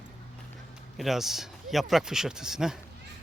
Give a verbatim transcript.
Biraz yaprak fışırtısına